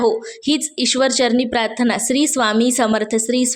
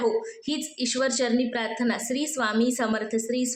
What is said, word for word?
हो हीच ईश्वरचरणी प्रार्थना. श्री स्वामी समर्थ. श्री